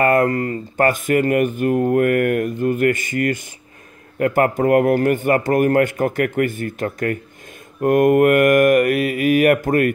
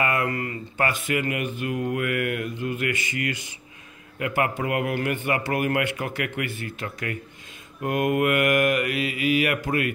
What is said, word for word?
para a cena do, do D X, epá, provavelmente dá por ali mais qualquer coisita, ok? Ou, uh, e, e é por aí.